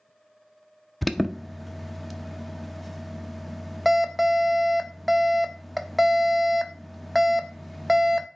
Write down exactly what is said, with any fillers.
(no speech)